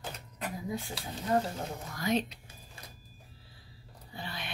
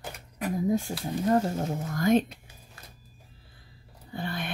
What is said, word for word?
And then this is another little light that I